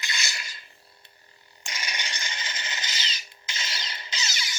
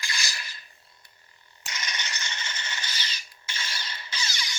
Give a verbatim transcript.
(no speech)